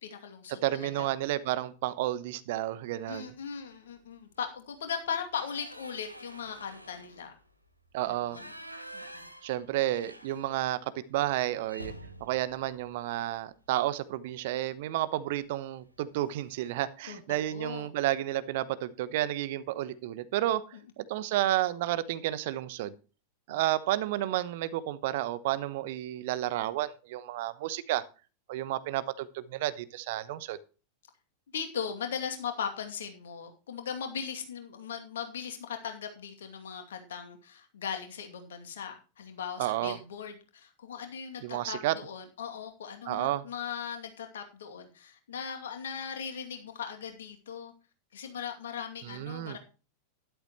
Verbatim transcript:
Sa Pinakalusot termino nga talaga. nila, eh, parang pang-oldies daw, gano'n. Mm, mm. Pa kumbaga parang paulit-ulit yung mga kanta nila, Oo. gano'n. Mm. Siyempre yung mga kapitbahay o yu o kaya naman yung mga tao sa probinsya, eh, may mga paboritong tugtugin sila na yun yung Totoo. palagi nilang pinapatugtog kaya nagiging paulit-ulit. Pero Mm. itong sa nakarating ka na sa lungsod, ah, paano mo naman maikukumpara o paano mo ilalarawan yung mga musika o yung mga pinapatugtog nila dito sa lungsod? Dito madalas mapapansin mo, kumbaga mabilis na ma mabilis makatanggap dito ng mga kantang galing sa ibang bansa. Halimbawa sa Oo. Billboard, kung ano yung Yung mga nagto-top sikat? doon oo, kung anong mga Oo. mga nagto-top doon na naririnig mo kaagad dito. Kasi mara maraming ano, mara Hmm.